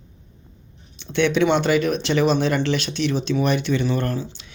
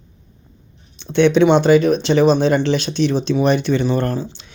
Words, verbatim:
തേപ്പിന് മാത്രമായിട്ട് ചിലവ് വന്നത് രണ്ട് ലക്ഷത്തി ഇരുപത്തി മൂവായിരത്തി ഒരുന്നൂറാണ്.